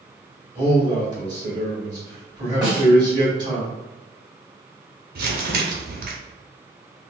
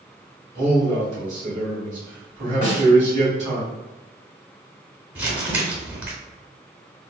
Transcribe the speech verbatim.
Hold out, thus said Aramis. Perhaps there is yet time.